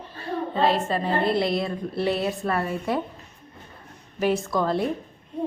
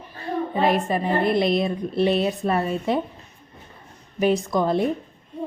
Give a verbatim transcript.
Rice అనేది layer layers లాగా అయితే వేసుకోవాలి.